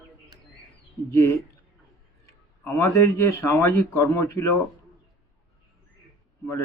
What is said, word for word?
যে আমাদের যে সামাজিক কর্ম ছিল মানে